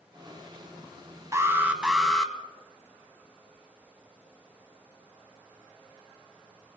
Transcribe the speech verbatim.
(no speech)